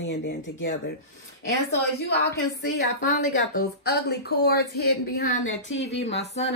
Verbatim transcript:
blend in together. And so as you all can see, I finally got those ugly cords hidden behind that T V. My son